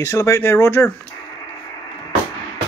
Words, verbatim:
You still about there, Roger?